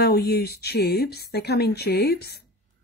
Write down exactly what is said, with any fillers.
I'll use tubes. They come in tubes.